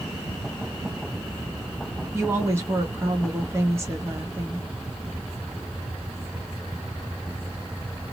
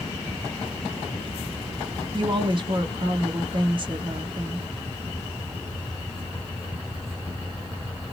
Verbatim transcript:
You always work harder with things that happen.